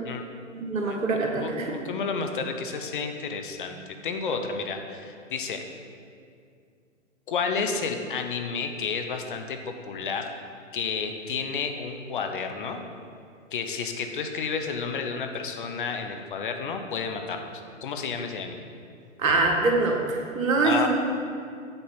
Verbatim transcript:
Mm. No me acuerdo la Bu- tarea. Busquémoslo más tarde, quizás sea interesante. Tengo otra, mira. Dice, ¿cuál es el anime que es bastante popular, que tiene un cuaderno, que si es que tú escribes el nombre de una persona en el cuaderno, puede matarlos? ¿Cómo se llama ese anime? Ah, Death Note. No, es Ah,